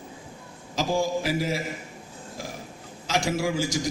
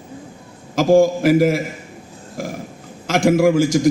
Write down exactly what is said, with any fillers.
അപ്പോൾ എൻ്റെ അറ്റൻഡറെ വിളിച്ചിട്ട്